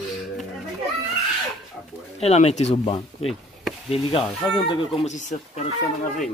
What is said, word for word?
E la metti sul banco, vedi? Delicato, fai conto che come si sta accarezzando una femmina.